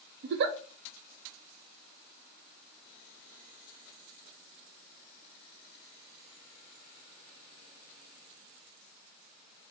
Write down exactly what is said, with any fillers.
(no speech)